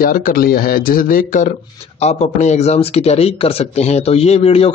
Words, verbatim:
तैयार कर लिया है, जिसे देखकर आप अपने एग्ज़ाम्स की तैयारी कर सकते हैं। तो ये वीडियो